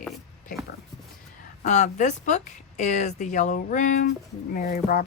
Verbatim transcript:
paper. Uh, this book is The Yellow Room, Mary Roberts.